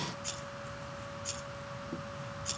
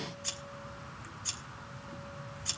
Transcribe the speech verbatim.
(no speech)